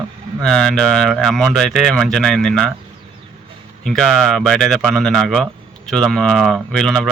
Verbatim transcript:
And amount అయితే మంచిగానే అయింది నిన్న. ఇంకా బయట అయితే పని ఉంది నాకు, చూద్దాం వీలున్న